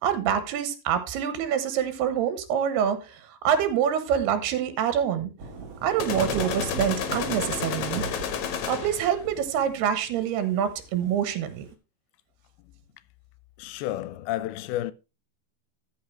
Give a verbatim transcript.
Are batteries absolutely necessary for homes or uh, are they more of a luxury add on? I don't want to overspend unnecessarily. Uh, please help me decide rationally and not emotionally. Sure, I will share